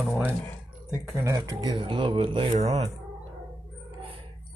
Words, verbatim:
I think we're going to have to get it a little bit later on.